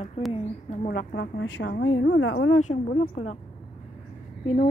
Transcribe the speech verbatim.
Ito eh, namulaklak na siya. Ngayon wala, wala siyang bulaklak. Pinu